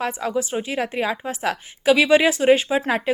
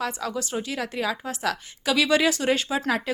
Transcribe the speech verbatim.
पाच ऑगस्ट रोजी रात्री आठ वाजता कविवर्य सुरेश भट नाट्य